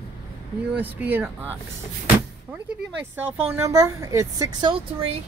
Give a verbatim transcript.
U S B and aux. I want to give you my cell phone number. It's six oh three,